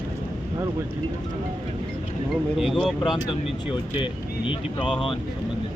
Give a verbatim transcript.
ఎగువ ప్రాంతం నుంచి వచ్చే నీటి ప్రవాహానికి సంబంధించి